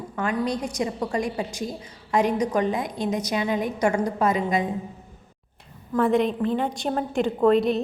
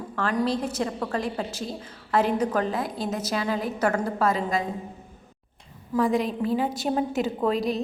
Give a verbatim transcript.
ஆன்மீக சிறப்புகளை பற்றி அறிந்து கொள்ள இந்த சேனலை தொடர்ந்து பாருங்கள். மதுரை மீனாட்சியம்மன் திருக்கோயிலில்